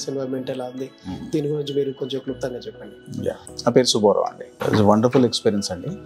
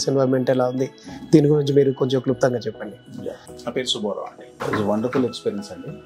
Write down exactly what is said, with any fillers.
Environment ఎలా ఉంది, దీని గురించి మీరు కొంచెం క్లుప్తంగా చెప్పండి. నా పేరు సుబ్బారావు అండి. ఇట్స్ వండర్ఫుల్ ఎక్స్పీరియన్స్ అండి.